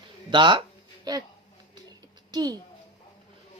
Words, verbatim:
দা একটি